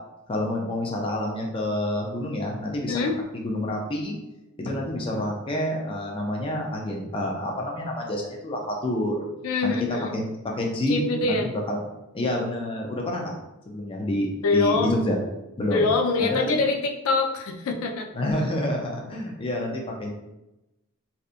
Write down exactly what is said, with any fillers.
kalau mau mau wisata alamnya ke gunung ya, nanti bisa ke Mhm. kaki Gunung Merapi, itu nanti bisa pakai, eee, namanya agen eee, apa namanya, nama jasanya itu Lavatur. Nanti Mmm, kita mhm. pakai pakai jeep, Jeep gitu ya? nanti bakal iya bener. Udah pernah Kak sebelumnya di di di Belum Jogja? Belum? belum, lihat aja Nah dari TikTok. Iya nanti pakai